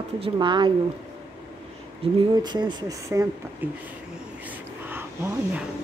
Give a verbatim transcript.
quatro de maio de mil oitocentos e sessenta e seis. Olha.